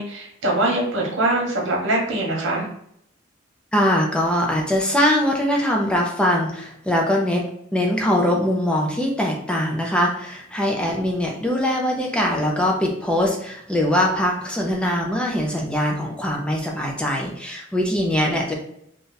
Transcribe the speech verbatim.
แต่ว่ายังเปิดกว้างสำหรับแลกเปลี่ยนนะคะค่ะก็อาจจะสร้างวัฒนธรรมรับฟังแล้วก็เน้นเน้นเคารพมุมมองที่แตกต่างนะคะให้แอดมินเนี่ยดูแลบรรยากาศแล้วก็ปิดโพสต์หรือว่าพักสนทนาเมื่อเห็นสัญญาณของความไม่สบายใจวิธีเนี้ยเนี่ยจะ